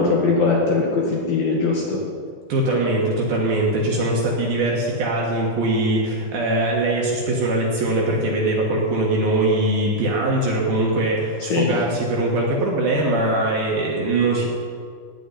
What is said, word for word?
tra virgolette, per così dire, giusto? Totalmente, totalmente. Ci sono stati diversi casi in cui eh, lei ha sospeso una lezione perché vedeva qualcuno di noi piangere o comunque sfogarsi per un qualche problema e non si